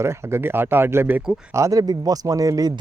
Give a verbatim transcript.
ಹಾಗಾಗಿ ಆಟ ಆಡಲೇಬೇಕು. ಆದರೆ ಬಿಗ್ ಬಾಸ್ ಮನೆಯಲ್ಲಿ